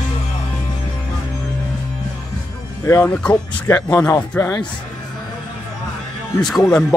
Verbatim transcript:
Yeah, and the cooks get one off, right? You used to call them